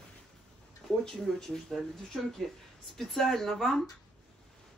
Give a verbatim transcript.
Очень-очень ждали. Девчонки, специально вам